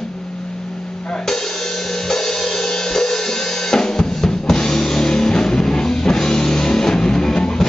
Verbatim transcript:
All right.